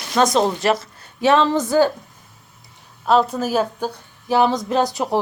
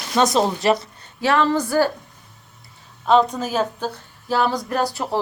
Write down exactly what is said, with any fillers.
Nasıl olacak? Yağımızı altını yaktık. Yağımız biraz çok oldu.